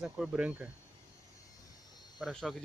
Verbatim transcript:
a cor branca. Para-choque